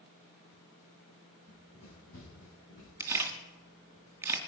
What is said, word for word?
(no speech)